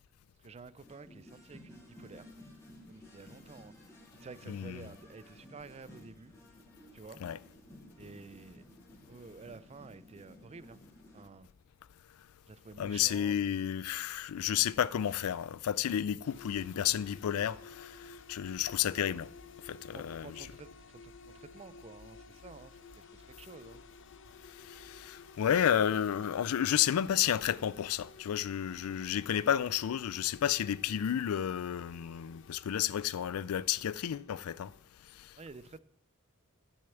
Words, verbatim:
Parce que j'ai un copain qui est sorti avec une bipolaire, il y a longtemps. Hein. C'est vrai que ça mmh. faisait, elle était super agréable au début, tu vois. Ouais. Et euh, à la fin, elle était euh, horrible. Hein. Enfin, ah mais c'est... Je sais pas comment faire. Enfin, tu sais, les, les couples où il y a une personne bipolaire, je, je trouve ça terrible, en fait. Euh, ton, je... ton, ton traitement, quoi. Hein. C'est ça, hein. C'est quelque chose. Hein. Ouais, euh, je, je sais même pas s'il y a un traitement pour ça. Tu vois, je, je, j'y connais pas grand-chose. Je sais pas s'il y a des pilules... Euh, parce que là, c'est vrai que ça relève de la psychiatrie, en fait. Hein. Ah, il y a des traitements.